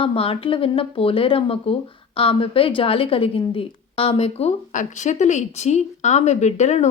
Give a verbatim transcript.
ఆ మాటలు విన్న పోలేరమ్మకు ఆమెపై జాలి కలిగింది. ఆమెకు అక్షతలు ఇచ్చి ఆమె బిడ్డలను